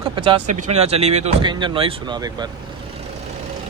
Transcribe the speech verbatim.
पचास से बीच में ज़्यादा चली हुई है तो उसका इंजन नॉइस सुनो आप एक बार।